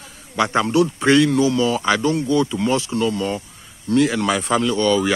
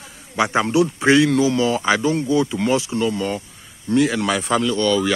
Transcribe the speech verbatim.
but I'm not praying no more. I don't go to mosque no more. Me and my family, or we